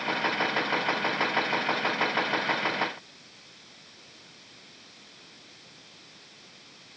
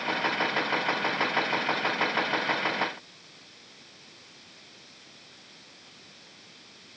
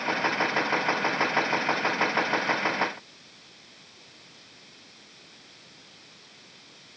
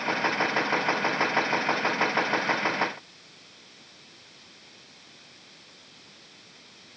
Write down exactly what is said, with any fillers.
(no speech)